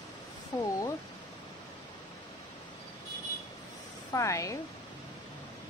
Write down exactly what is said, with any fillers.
four, five,